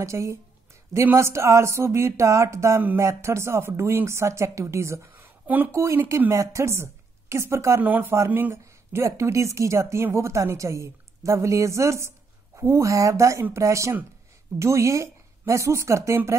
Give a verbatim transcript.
चाहिए। They must also be टाट the methods of doing such activities, उनको इनके मेथड्स किस प्रकार नॉन फार्मिंग जो एक्टिविटीज की जाती हैं वो बतानी चाहिए। The villagers who have the impression, जो ये महसूस करते हैं